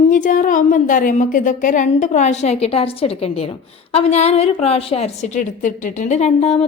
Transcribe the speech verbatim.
കഞ്ഞിച്ചാറാകുമ്പോൾ എന്താ പറയുക, നമുക്ക് ഇതൊക്കെ രണ്ട് പ്രാവശ്യം ആക്കിയിട്ട് അരച്ചെടുക്കേണ്ടി വരും. അപ്പോൾ ഞാനൊരു പ്രാവശ്യം അരച്ചിട്ട് എടുത്തിട്ടിട്ടുണ്ട്. രണ്ടാമത്തെ